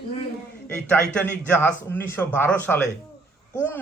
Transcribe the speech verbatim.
এই টাইটানিক জাহাজ উনিশশো বারো সালে কোন